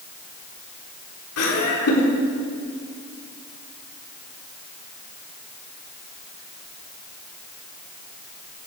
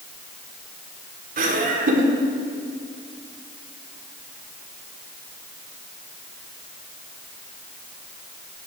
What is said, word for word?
(no speech)